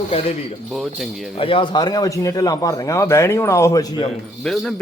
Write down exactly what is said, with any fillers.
ਕਹਦੇ ਵੀਰ ਬਹੁਤ ਚੰਗੀ ਆ। ਅਜਾ ਸਾਰੀਆਂ ਵੱਛੀ ਨੇ ਢਿੱਲਾਂ ਭਰ ਦੀਆਂ ਵਾ, ਬਹਿ ਨਹੀਂ ਹੋਣਾ ਉਹ ਵੱਛੀ ਆ।